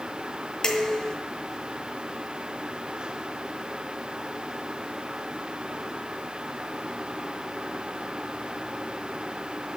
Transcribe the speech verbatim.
(no speech)